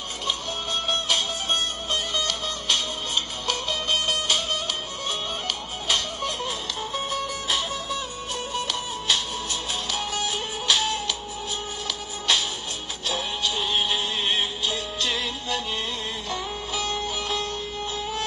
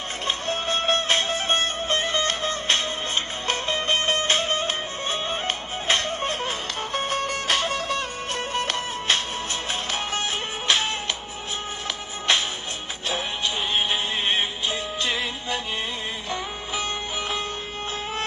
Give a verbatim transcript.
(no speech)